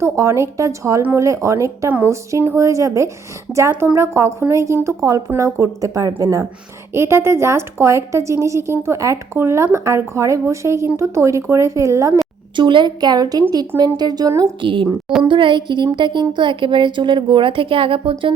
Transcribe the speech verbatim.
তো অনেকটা ঝলমলে অনেকটা মসৃণ হয়ে যাবে, যা তোমরা কখনোই কিন্তু কল্পনাও করতে পারবে না। এটাতে জাস্ট কয়েকটা জিনিসই কিন্তু অ্যাড করলাম আর ঘরে বসেই কিন্তু তৈরি করে ফেললাম চুলের ক্যারাটিন ট্রিটমেন্টের জন্য ক্রিম। বন্ধুরা, এই ক্রিমটা কিন্তু একেবারে চুলের গোড়া থেকে আগা পর্যন্ত